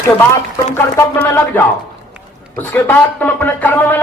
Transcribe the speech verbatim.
उसके बाद तुम कर्तव्य में लग जाओ, उसके बाद तुम अपने कर्म में